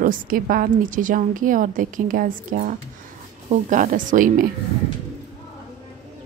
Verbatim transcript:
उसके बाद नीचे जाऊंगी और देखेंगे आज क्या होगा रसोई में।